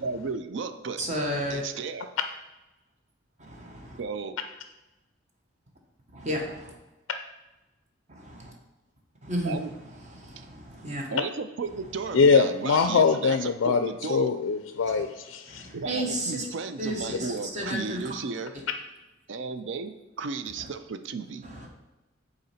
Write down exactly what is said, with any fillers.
don't really look, but so, it's there. So yeah. Mm-hmm. Yeah. Yeah, my whole thing about it too is like his friends of mine who are creators here, and they created stuff for Tubi.